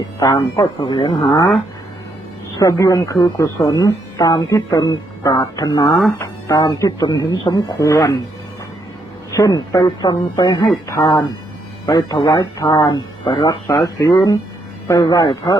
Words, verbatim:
ต่างก็แสวงหาเสบียงคือกุศลตามที่ตนปรารถนาตามที่ตนเห็นสมควรเช่นไปฟังไปให้ทานไปถวายทานไปรักษาศีลไปไหว้พระ